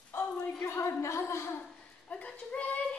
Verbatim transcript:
Oh my god, Nala! I got you red